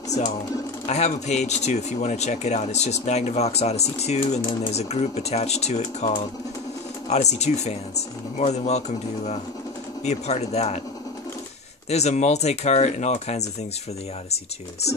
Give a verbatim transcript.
So I have a page too if you want to check it out. It's just Magnavox Odyssey two, and then there's a group attached to it called Odyssey two Fans. And you're more than welcome to uh, be a part of that. There's a multi-cart and all kinds of things for the Odyssey two. So.